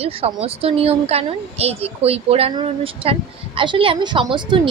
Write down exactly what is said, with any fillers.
সমস্ত নিয়মকানুন, এই যে খই পোড়ানোর অনুষ্ঠান, আসলে আমি সমস্ত